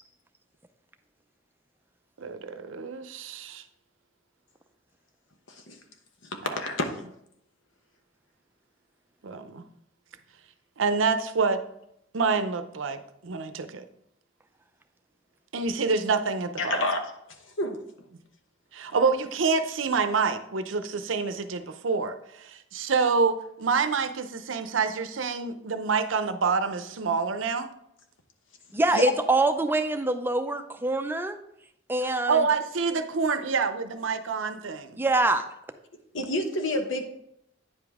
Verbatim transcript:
Photos. Boom. And that's what mine looked like when I took it. And you see there's nothing at the bottom. Hmm. Oh, well, you can't see my mic, which looks the same as it did before. So my mic is the same size. You're saying the mic on the bottom is smaller now? Yeah, it's all the way in the lower corner. And oh, I see the corner. Yeah, with the mic on thing. Yeah. It used to be a big